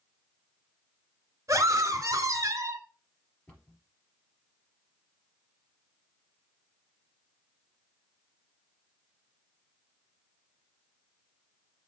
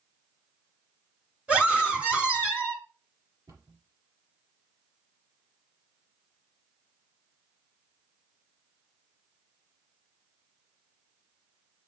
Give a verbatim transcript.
(no speech)